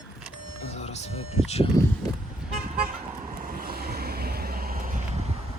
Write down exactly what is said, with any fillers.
Зараз виключу.